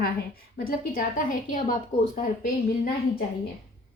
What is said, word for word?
है, मतलब कि चाहता है कि अब आपको उसका पे मिलना ही चाहिए।